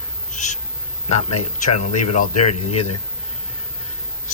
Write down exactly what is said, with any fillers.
Just not make, trying to leave it all dirty either.